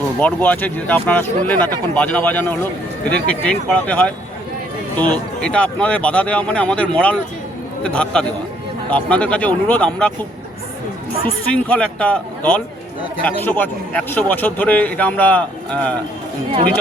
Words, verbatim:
বর্গ আছে, যেটা আপনারা শুনলেন এতক্ষণ বাজনা বাজানো হলো, এদেরকে ট্রেন করাতে হয়। তো এটা আপনাদের বাধা দেওয়া মানে আমাদের মোরালতে ধাক্কা দেওয়া। তো আপনাদের কাছে অনুরোধ, আমরা খুব সুশৃঙ্খল একটা দল, একশো একশো বছর ধরে এটা আমরা পরিচালনা